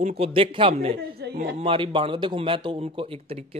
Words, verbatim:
उनको देखा हमने, हमारी बाण देखो, मैं तो उनको एक तरीके